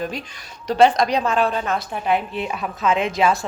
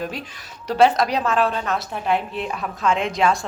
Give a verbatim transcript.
अभी तो बस अभी हमारा हो रहा नाश्ता टाइम। ये हम खा रहे हैं जा